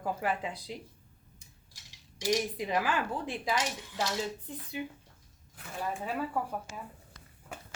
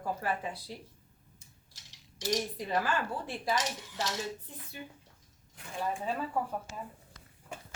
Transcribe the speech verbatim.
qu'on peut attacher. Et c'est vraiment un beau détail dans le tissu. Ça a l'air vraiment confortable.